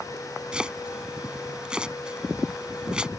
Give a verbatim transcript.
(no speech)